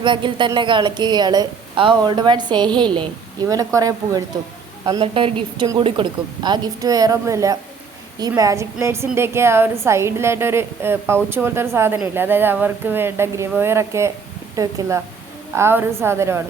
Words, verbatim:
ബാക്കിൽ തന്നെ കളിക്കുകയാണ്. ആ ഓൾഡ് മാൻ സ്നേഹയില്ലേ, ഇവനെ കുറേ പുകഴ്ത്തും, എന്നിട്ട് ഒരു ഗിഫ്റ്റും കൂടി കൊടുക്കും. ആ ഗിഫ്റ്റ് വേറെ ഒന്നുമില്ല, ഈ മാജിക് നൈറ്റ്സിൻ്റെയൊക്കെ ആ ഒരു സൈഡിലായിട്ടൊരു പൗച്ച് പോലത്തെ ഒരു സാധനമില്ല, അതായത് അവർക്ക് വേണ്ട ഗ്രീവെയറൊക്കെ ഇട്ട് വെക്കുന്ന ആ ഒരു സാധനമാണ്.